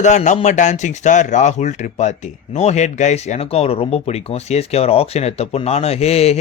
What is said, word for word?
தான் நம்ம dancing star ராகுல் திரிபாதி. நோ ஹேட் கைஸ், எனக்கும் அவர் ரொம்ப பிடிக்கும். சிஎஸ்கே அவர் ஆக்ஷன் எடுத்தப்போ நானும் ஹே